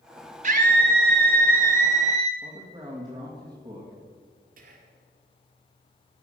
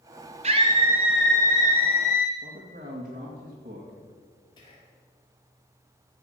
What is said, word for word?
Robert Brown dropped his book.